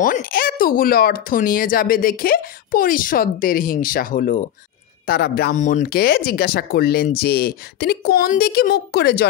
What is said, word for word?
এতগুলো অর্থ নিয়ে যাবে দেখে পরিষদদের হিংসা হলো। তারা ব্রাহ্মণকে জিজ্ঞাসা করলেন যে তিনি কোন দিকে মুখ করে জল